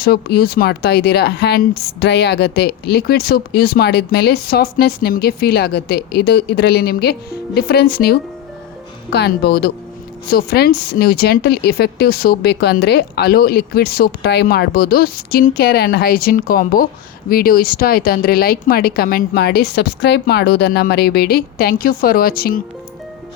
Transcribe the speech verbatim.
Soap use ಮಾಡ್ತಾ ಇದ್ದೀರಾ, hands dry ಆಗುತ್ತೆ. ಲಿಕ್ವಿಡ್ ಸೋಪ್ ಯೂಸ್ ಮಾಡಿದ ಮೇಲೆ ಸಾಫ್ಟ್ನೆಸ್ ನಿಮಗೆ ಫೀಲ್ ಆಗುತ್ತೆ. ಇದು ಇದರಲ್ಲಿ ನಿಮಗೆ ಡಿಫ್ರೆನ್ಸ್ ನೀವು ಕಾಣ್ಬೋದು. ಸೊ ಫ್ರೆಂಡ್ಸ್, ನೀವು ಜೆಂಟಲ್ ಇಫೆಕ್ಟಿವ್ ಸೋಪ್ ಬೇಕಂದರೆ ಅಲೋ ಲಿಕ್ವಿಡ್ ಸೋಪ್ ಟ್ರೈ ಮಾಡ್ಬೋದು. Skin care and hygiene combo video ಇಷ್ಟ ಆಯಿತು ಅಂದರೆ ಲೈಕ್ ಮಾಡಿ, ಕಮೆಂಟ್ ಮಾಡಿ, ಸಬ್ಸ್ಕ್ರೈಬ್ ಮಾಡೋದನ್ನು ಮರಿಬೇಡಿ. Thank you for watching.